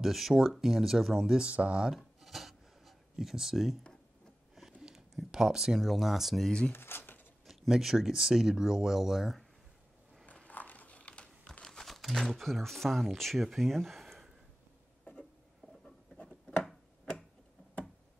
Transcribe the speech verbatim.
The short end is over on this side. You can see. It pops in real nice and easy. Make sure it gets seated real well there. And we'll put our final chip in.